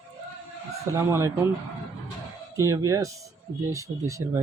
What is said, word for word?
আসসালামু আলাইকুম প্রিয় ভিউয়ার্স, দেশ ও দেশের বাইরে